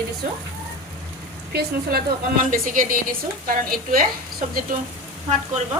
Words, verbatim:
দিছোঁ ফিছ মছলাটো অকণমান বেছিকৈ দি দিছোঁ কাৰণ এইটোৱে চব্জিটো সোৱাদ কৰিব।